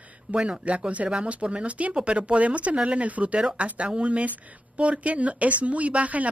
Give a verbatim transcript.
bueno, la conservamos por menos tiempo, pero podemos tenerla en el frutero hasta un mes porque no, es muy baja en la